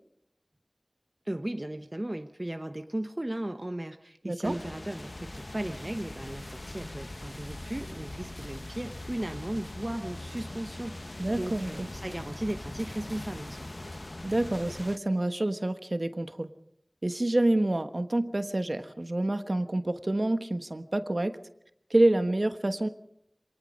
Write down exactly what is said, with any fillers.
Heu, oui, bien évidemment, il peut y avoir des contrôles, hein, en mer et si un D'accord. opérateur ne respecte pas les règles, eh ben, la sortie, elle peut être interrompue ou risque même pire, une amende, voire une suspension. Donc D'accord, heu, OK. ça garantit des pratiques responsables en soi. D'accord, ouais, c'est vrai que ça me rassure de savoir qu'il y a des contrôles. Et si jamais moi, en tant que passagère, je remarque un comportement qui me semble pas correct, quelle est la meilleure façon